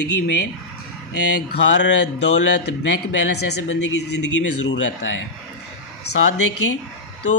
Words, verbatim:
ज़िंदगी में घर, दौलत, बैंक बैलेंस ऐसे बंदे की ज़िंदगी में ज़रूर रहता है। साथ देखें तो